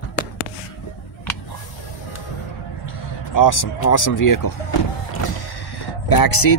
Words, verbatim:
Awesome, awesome vehicle. Back seat.